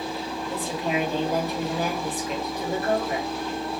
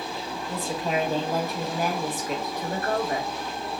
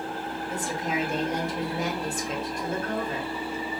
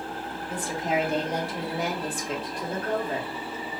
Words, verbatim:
Mister Paraday lent you the manuscript to look over.